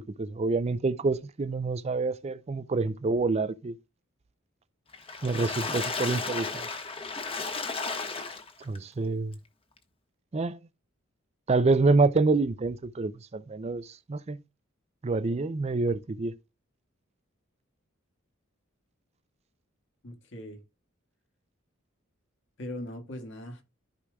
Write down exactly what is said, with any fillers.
porque pues obviamente hay cosas que uno no sabe hacer, como por ejemplo volar, que me resulta súper interesante. Entonces, eh, tal vez me maten el intento, pero pues al menos, no sé, lo haría y me divertiría. Ok, pero no, pues nada.